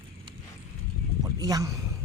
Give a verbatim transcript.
หมดยัง